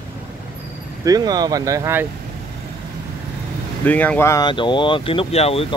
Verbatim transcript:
Tuyến vành đai hai đi ngang qua chỗ cái nút giao